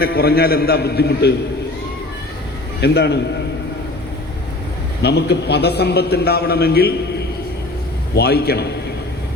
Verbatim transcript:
കുറഞ്ഞാൽ എന്താ ബുദ്ധിമുട്ട്? എന്താണ്? നമുക്ക് പദസമ്പത്ത് ഉണ്ടാവണമെങ്കിൽ വായിക്കണം.